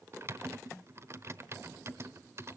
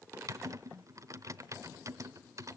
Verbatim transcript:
(no speech)